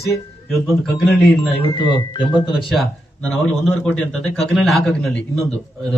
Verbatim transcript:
ಇವತ್ತು ಬಂದು ಕಗ್ನಳ್ಳಿ ಇವತ್ತು ಎಂಬತ್ತು ಲಕ್ಷ ನಾನು ಅವಾಗಲೇ ಒಂದೂವರೆ ಕೋಟಿ ಅಂತಂದ್ರೆ ಕಗ್ನಳ್ಳಿ ಆ ಕಗ್ನಳ್ಳಿ ಇನ್ನೊಂದು